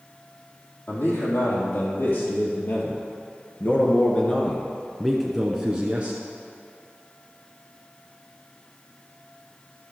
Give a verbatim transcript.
A meeker man than this lived never, nor a more benign, meek though enthusiastic.